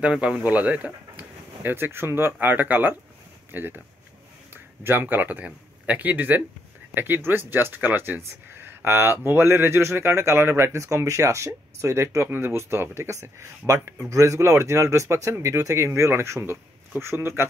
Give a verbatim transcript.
দামে পাবেন বলা যায়। এটা এটা হচ্ছে সুন্দর আর একটা কালার, এই যেটা জাম কালারটা দেখেন, একই ডিজাইন একই ড্রেস, জাস্ট কালার চেঞ্জ। মোবাইলের রেজুলেশনের কারণে কালারের ব্রাইটনেস কম বেশি আসে, সো এটা একটু আপনাদের বুঝতে হবে, ঠিক আছে। বাট ড্রেসগুলো অরিজিনাল ড্রেস পাচ্ছেন, ভিডিও থেকে ইন রিয়েল অনেক সুন্দর, খুব সুন্দর কাজ